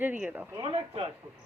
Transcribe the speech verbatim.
দিয়ে দাও।